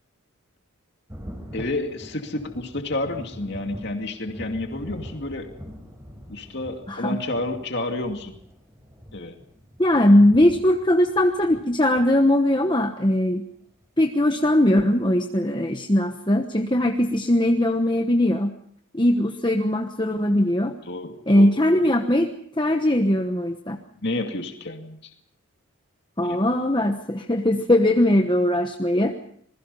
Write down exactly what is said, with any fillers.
Eve sık sık usta çağırır mısın? Yani kendi işlerini kendin yapabiliyor musun? Böyle usta falan çağır, çağırıyor musun? Evet. Yani mecbur kalırsam tabii ki çağırdığım oluyor ama e, pek hoşlanmıyorum o işte e, işin aslı. Çünkü herkes işin ehli olmayabiliyor. İyi bir ustayı bulmak zor olabiliyor. Doğru, E, doğru, Kendim doğru. yapmayı tercih ediyorum o yüzden. Ne yapıyorsun kendin mesela? Ne Aa, yapıyorsun? ben se- severim evle uğraşmayı.